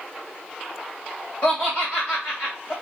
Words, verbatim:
(no speech)